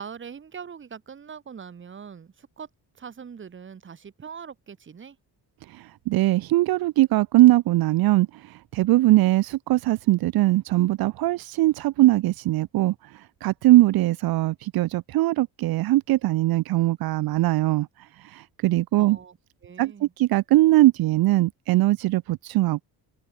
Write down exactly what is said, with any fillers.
가을에 힘겨루기가 끝나고 나면 수컷 사슴들은 다시 평화롭게 지내? 네, 힘겨루기가 끝나고 나면 대부분의 수컷 사슴들은 전보다 훨씬 차분하게 지내고 같은 무리에서 비교적 평화롭게 함께 다니는 경우가 많아요. 그리고 어, 그래. 짝짓기가 끝난 뒤에는 에너지를 보충하고